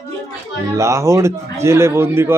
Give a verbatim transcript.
লাহোর জেলে বন্দি